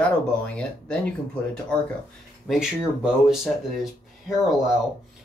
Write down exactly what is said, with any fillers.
shadow bowing it, then you can put it to Arco. Make sure your bow is set that it is parallel